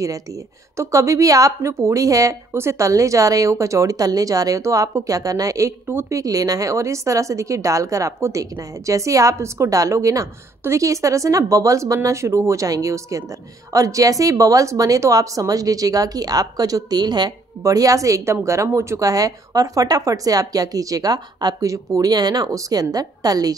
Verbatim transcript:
रहती है। तो कभी भी आप जो पूड़ी है उसे तलने जा रहे हो, कचौड़ी तलने जा रहे हो, तो आपको क्या करना है, एक टूथपिक लेना है और इस तरह से देखिए डालकर आपको देखना है। जैसे ही आप इसको डालोगे ना तो देखिए इस तरह से ना बबल्स बनना शुरू हो जाएंगे उसके अंदर, और जैसे ही बबल्स बने तो आप समझ लीजिएगा कि आपका जो तेल है बढ़िया से एकदम गर्म हो चुका है, और फटाफट से आप क्या कीजिएगा, आपकी जो पूड़ियाँ हैं ना उसके अंदर तल लीजिए।